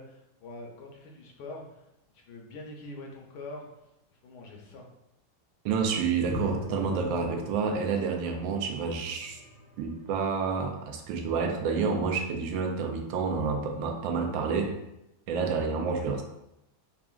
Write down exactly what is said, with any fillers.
Quand tu fais du sport, tu veux bien équilibrer ton corps, il faut manger sain. Non, je suis d'accord, totalement d'accord avec toi. Et là, dernièrement, tu vois, je suis pas à ce que je dois être. D'ailleurs, moi, je fais du jeûne intermittent, on en a pas, pas mal parlé. Et là, dernièrement, je le reste.